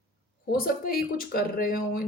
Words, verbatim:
हो सकता है ये कुछ कर रहे हों